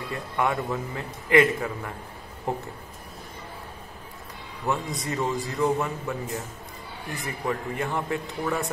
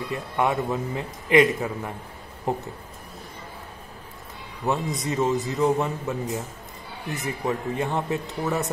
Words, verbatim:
Are one में add करना है। Okay, one zero zero one बन गया इज इक्वल टू, यहाँ पे थोड़ा सा